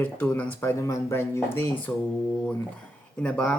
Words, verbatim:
two ng Spider-Man Brand New Day. So inabangan